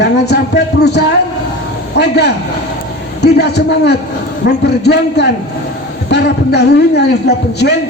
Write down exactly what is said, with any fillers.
Jangan sampai perusahaan ogah tidak semangat memperjuangkan para pendahulunya yang sudah pensiun